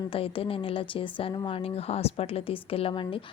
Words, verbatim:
అంత అయితే నేను ఇలా చేశాను. Morning hospital తీసుకెళ్ళామండి.